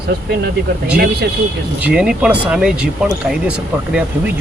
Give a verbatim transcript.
Suspend નથી કરતા, એના વિશે શું કહેશો? જેની પણ સામે જે પણ કાયદેસર પ્રક્રિયા થવી